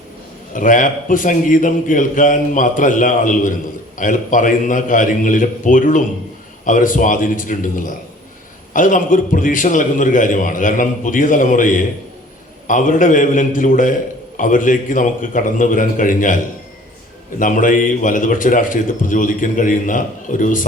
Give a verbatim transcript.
Rap സംഗീതം കേൾക്കാൻ മാത്രമല്ല ആളുകൾ വരുന്നത്, അയാൾ പറയുന്ന കാര്യങ്ങളിലെ പൊരുളും അവരെ സ്വാധീനിച്ചിട്ടുണ്ട് എന്നുള്ളതാണ്. അത് നമുക്കൊരു പ്രതീക്ഷ നൽകുന്നൊരു കാര്യമാണ്. കാരണം പുതിയ തലമുറയെ അവരുടെ വേവ് ലെങ്തിലൂടെ അവരിലേക്ക് നമുക്ക് കടന്നു വരാൻ കഴിഞ്ഞാൽ നമ്മുടെ ഈ വലതുപക്ഷ രാഷ്ട്രീയത്തെ പ്രതിരോധിക്കാൻ കഴിയുന്ന ഒരു